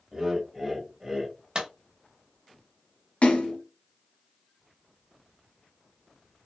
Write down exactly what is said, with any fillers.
(no speech)